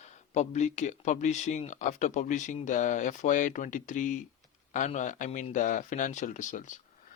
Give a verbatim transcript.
public publishing after publishing the F Y I twenty-three and uh, I mean the financial results.